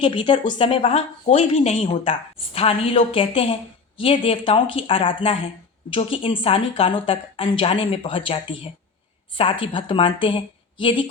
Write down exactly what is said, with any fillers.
के भीतर उस समय वहाँ कोई भी नहीं होता। स्थानीय लोग कहते हैं ये देवताओं की आराधना है जो कि इंसानी कानों तक अनजाने में पहुँच जाती है। साथ ही भक्त मानते हैं यदि